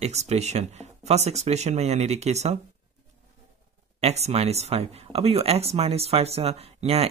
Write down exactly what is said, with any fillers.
Expression first एक्सप्रेसनमा यहाँनिर के छ x माइनस फाइभ। अब यो x माइनस फाइभ छ, यहाँ